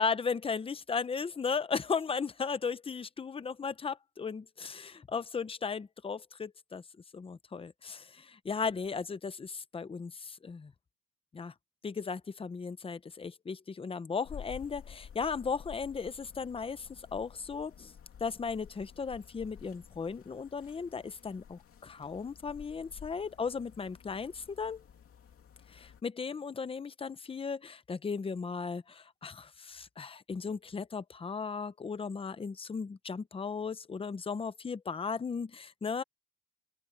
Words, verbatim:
Grade wenn kein Licht an ist, ne, und man da durch die Stube noch mal tappt und auf so 'n Stein drauf tritt, das ist immer toll. Ja, ne, also das ist bei uns, äh ja, wie gesagt, die Familienzeit ist echt wichtig. Und am Wochenende ja, am Wochenende ist es dann meistens auch so, dass meine Töchter dann viel mit ihren Freunden unternehmen. Da ist dann auch kaum Familienzeit, außer mit meinem Kleinsten dann. Mit dem unternehme ich dann viel. Da gehen wir mal, ach, f äh, in so 'n Kletterpark oder mal in zum Jump House oder im Sommer viel baden, ne?